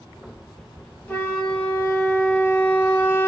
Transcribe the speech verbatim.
(no speech)